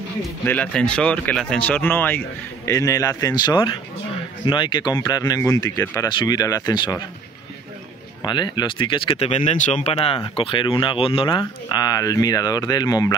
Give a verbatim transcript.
del ascensor, que el ascensor no hay, en el ascensor no hay que comprar ningún ticket para subir al ascensor, ¿vale? Los tickets que te venden son para coger una góndola al mirador del Mont Blanc.